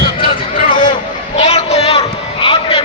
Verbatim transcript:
सच्चा जिक्र हो और तो और आपके